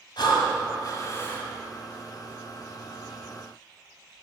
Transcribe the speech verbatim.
(no speech)